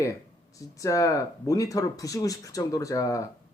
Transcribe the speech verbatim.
진짜 모니터를 부시고 싶을 정도로 제가